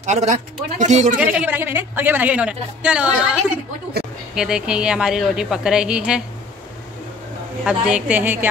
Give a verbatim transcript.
आलू बता कितनी रोटी बनाई है मैंने और ये बनाई है इन्होंने। चलो ये देखें ये हमारी रोटी पक रही है। अब देखते हैं क्या